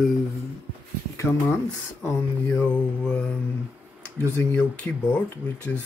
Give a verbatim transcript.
commands on your um, using your keyboard, which is